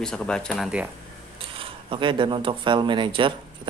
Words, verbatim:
bisa kebaca nanti ya. Oke, dan untuk file manager kita